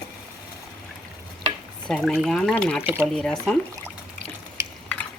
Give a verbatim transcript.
செமையான நாட்டுக்கோழி ரசம்